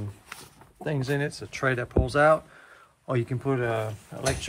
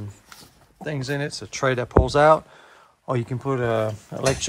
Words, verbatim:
things in it. It's a tray that pulls out, or you can put a electric